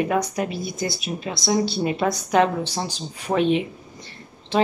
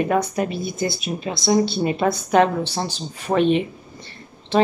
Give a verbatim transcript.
L'instabilité, c'est une personne qui n'est pas stable au sein de son foyer. Pourtant,